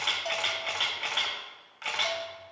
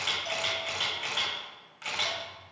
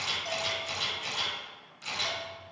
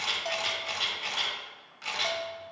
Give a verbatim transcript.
(no speech)